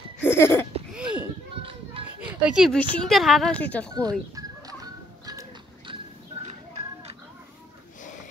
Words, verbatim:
Ой чи бишиг дээр хараад л хийж болохгүй.